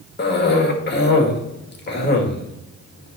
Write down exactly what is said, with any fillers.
(no speech)